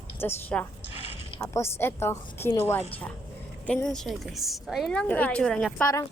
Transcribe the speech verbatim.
Ito siya. Tapos ito, kinuha siya. Ganyan siya guys. So, ayun lang yung guys. Yung itsura niya. Parang